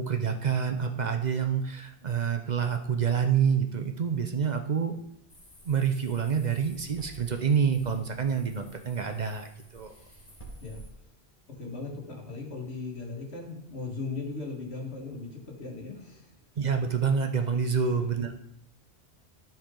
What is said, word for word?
Kerjakan, apa aja yang, eee, telah aku jalani gitu, itu biasanya aku me-review ulangnya dari si screenshot ini, kalau misalkan yang di notepad-nya nggak ada gitu. Ya, oke banget tuh Kak, apalagi kalau di galeri kan mau zoom-nya juga lebih gampang, lebih cepet ya nih ya. Iya betul banget, gampang di-zoom, bener.